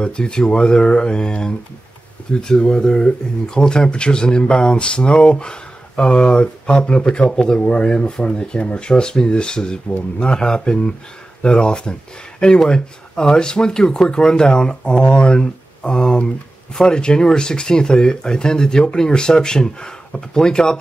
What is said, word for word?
But due to weather and due to the weather and cold temperatures and inbound snow, uh, popping up a couple that where I am in front of the camera. Trust me, this is, will not happen that often. Anyway, uh, I just want to give a quick rundown on um, Friday, January sixteenth. I, I attended the opening reception up at Blink Optical